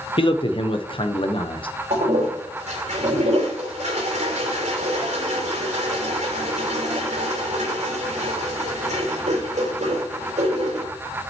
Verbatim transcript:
He looked at him with kindling eyes.